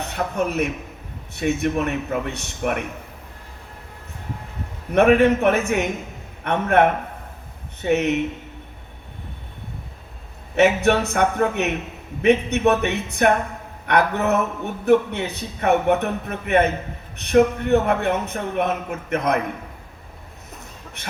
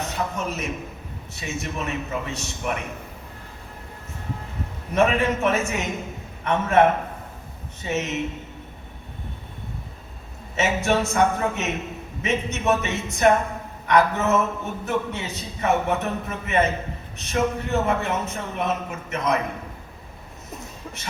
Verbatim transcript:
সাফল্যে সেই জীবনে প্রবেশ করে। নটর ডেম কলেজে আমরা সেই একজন ছাত্রকে ব্যক্তিগত ইচ্ছা, আগ্রহ, উদ্যোগ নিয়ে শিক্ষা ও গঠন প্রক্রিয়ায় সক্রিয়ভাবে অংশগ্রহণ করতে হয়।